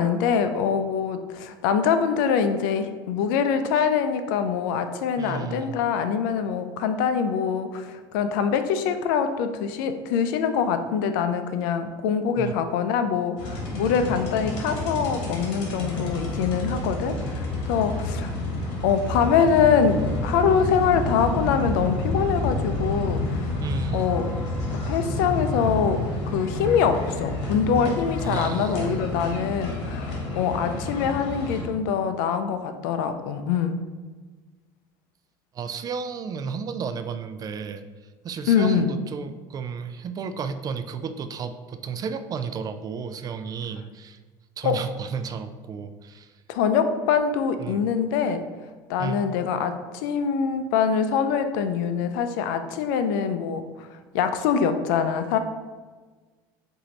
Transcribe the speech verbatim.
근데 어 뭐 남자분들은 인제 무게를 쳐야 되니까 뭐 "아침에는 안 네. 된다." 아니면은 뭐 간단히 뭐 그런 단백질 쉐이크라도 드시 드시는 것 같은데 나는 그냥 공복에 네. 가거나 뭐 물에 간단히 타서 먹는 정도이기는 하거든. 그래서 어 밤에는 하루 생활을 다 하고 나면 너무 피곤해 가지고 음. 어 헬스장에서 그 힘이 없어. 운동할 힘이 잘 안 나서 오히려 나는 어 아침에 하는 게 좀 더 나은 것 같더라고. 음. 아 수영은 한 번도 안 해 봤는데 사실 수영도 음음. 쪼끔 해 볼까 했더니 그것도 다 보통 새벽반이더라고 수영이. 어. 저녁반은 잘 없고. 저녁반도 음. 있는데 나는 네. 내가 아침반을 선호했던 이유는 사실 아침에는 뭐 약속이 없잖아. 사